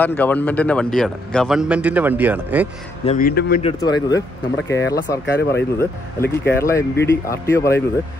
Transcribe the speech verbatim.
ഗവൺമെൻറ്റിൻ്റെ വണ്ടിയാണ് ഗവൺമെൻറ്റിൻ്റെ വണ്ടിയാണ് ഏ ഞാൻ വീണ്ടും വീണ്ടും എടുത്ത് പറയുന്നത് നമ്മുടെ കേരള സർക്കാർ പറയുന്നത് അല്ലെങ്കിൽ Kerala M B D R T O പറയുന്നത്